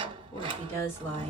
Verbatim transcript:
What if he does lie?